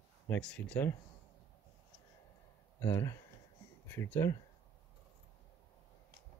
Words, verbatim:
max filter, R filter,